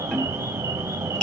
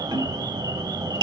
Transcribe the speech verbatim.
(no speech)